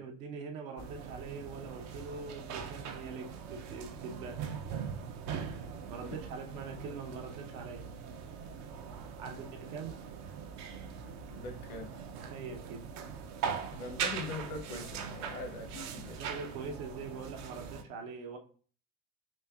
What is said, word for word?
وديني هنا ما ردتش عليه ولا قلت له هي ليك تتباع. ما ردتش عليك معنى الكلمة ما ردتش عليا. عدتني بكام؟ بكام؟ تخيل كده. ده الراجل ده ده كويس. ده كويسة ازاي؟ بقول لك ما ردتش عليه.